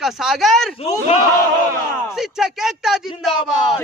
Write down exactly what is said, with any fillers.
का सागर सूखा होगा। शिक्षक एकता जिंदाबाद।